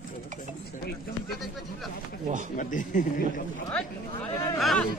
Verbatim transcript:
Wah, mati.